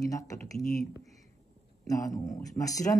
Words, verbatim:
になった時にあの、まあ、知ら